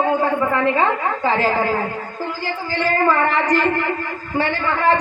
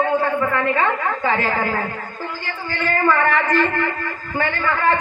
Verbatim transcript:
तक बताने का कार्य करना है। तो मुझे तो मिल गए महाराज जी। मैंने महाराज